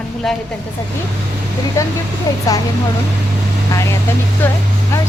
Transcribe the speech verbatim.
मुलं आहेत त्यांच्यासाठी रिटर्न गिफ्ट घ्यायचं आहे म्हणून आणि आता निघतोय.